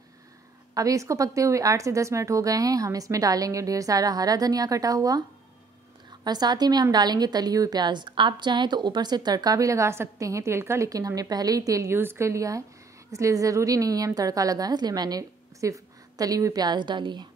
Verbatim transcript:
अभी इसको पकते हुए आठ से दस मिनट हो गए हैं। हम इसमें डालेंगे ढेर सारा हरा धनिया कटा हुआ और साथ ही में हम डालेंगे तली हुई प्याज। आप चाहें तो ऊपर से तड़का भी लगा सकते हैं तेल का, लेकिन हमने पहले ही तेल यूज़ कर लिया है इसलिए ज़रूरी नहीं है हम तड़का लगाएं, इसलिए मैंने सिर्फ तली हुई प्याज डाली है।